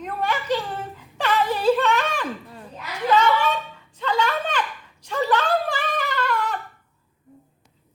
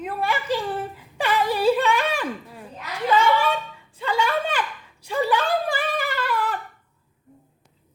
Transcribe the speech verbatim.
yung aking taihan. Salamat! Salamat! Salamat!